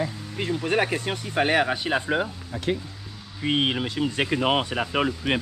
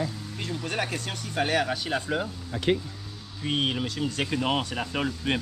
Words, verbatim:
Puis je me posais la question s'il fallait arracher la fleur. Ok. Puis le monsieur me disait que non, c'est la fleur le plus